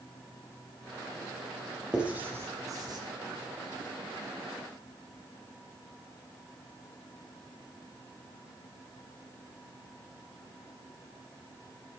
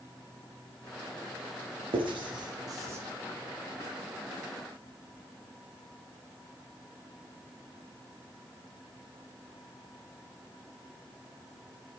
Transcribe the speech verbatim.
(no speech)